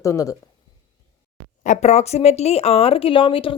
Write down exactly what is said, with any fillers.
എത്തുന്നത്. അപ്രോക്സിമേറ്റ്ലി ആറ് കിലോമീറ്റർ